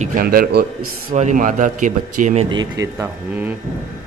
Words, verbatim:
के अंदर, और इस वाली मादा के बच्चे मैं देख लेता हूँ।